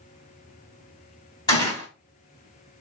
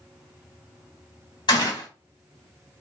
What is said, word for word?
(no speech)